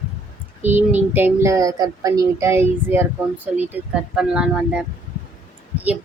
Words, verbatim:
Evening டைமில் cut பண்ணி விட்டால் ஈஸியாக இருக்கும்னு சொல்லிவிட்டு கட் பண்ணலான்னு வந்தேன். எப்